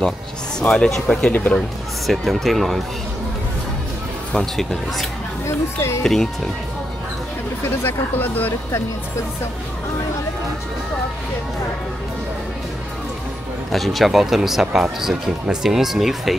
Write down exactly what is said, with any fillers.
Dots. Olha, tipo aquele branco. setenta e nove. Quanto fica, Jéssica? Eu não sei. trinta. Eu prefiro usar a calculadora que tá à minha disposição. Ai, olha que tipo top. A gente já volta nos sapatos aqui, mas tem uns meio feios.